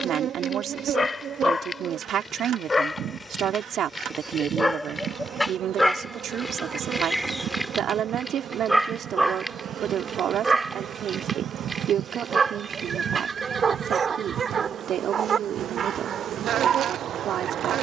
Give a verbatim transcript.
men and horses, and taking his pack train with him, started south for the Canadian River, leaving the rest of the troops at the supply camp. The Alimentive manages the work for the forest and pays it. "You've got a clean skin back," said he. "They open you in the middle," and out flies Bob.